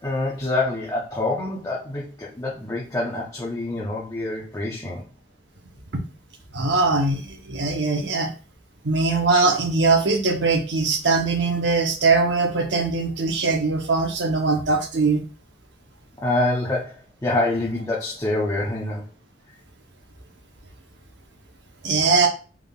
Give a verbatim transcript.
Mm, exactly. At home, that break, that break can actually, you know, be refreshing. Oh, yeah, yeah, yeah. Meanwhile, in the office, the break is standing in the stairwell pretending to check your phone so no one talks to you. I'll, yeah, I live in that stairwell, you know. Yeah,